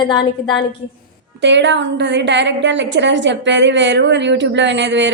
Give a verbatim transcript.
దానికి దానికి తేడా ఉంటుంది. డైరెక్ట్గా లెక్చరర్స్ చెప్పేది వేరు, యూట్యూబ్లో వినేది వేరు.